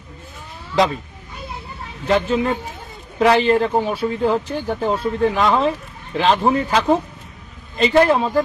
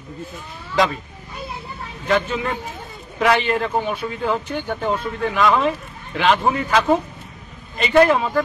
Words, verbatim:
দাবি, যার জন্য প্রায় এরকম অসুবিধা হচ্ছে, যাতে অসুবিধা না হয়, রাঁধুনি থাকুক, এইটাই আমাদের